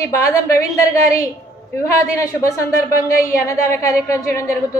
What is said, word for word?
బాదం రవీందర్ గారి వివాహ దిన శుభ సందర్భంగా ఈ అన్నదాన కార్యక్రమం చేయడం జరుగుతుంది।